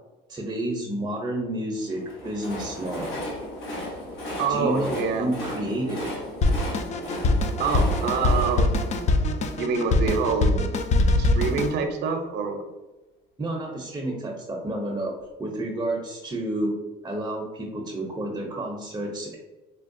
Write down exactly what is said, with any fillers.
today's modern music business model? Do you Oh, know yeah. who created it? Oh, um, you mean with the whole streaming type stuff, or No, not the streaming type stuff. No, no, no. With regards to allowing people to record their concerts